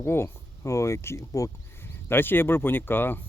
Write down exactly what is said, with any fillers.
고 어, 기, 뭐 날씨 앱을 보니까